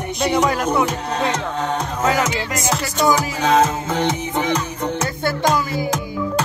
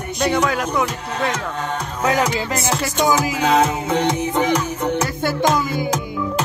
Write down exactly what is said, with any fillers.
Venga, baila Tony, venga. Baila bien, venga, ese Tony. Ese Tony.